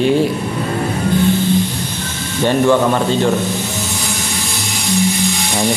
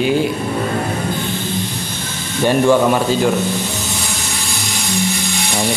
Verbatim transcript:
dan dua kamar tidur. Nah, ini